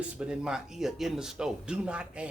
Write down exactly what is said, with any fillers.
whispered in my ear in the store, do not ask.